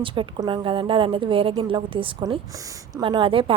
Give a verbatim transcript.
పెట్టుకున్నాం కదండి, అది అనేది వేరే గిన్నెలోకి తీసుకొని మనం అదే